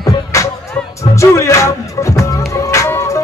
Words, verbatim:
Julia.